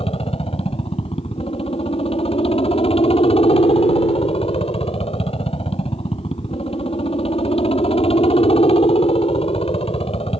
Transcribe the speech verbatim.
(no speech)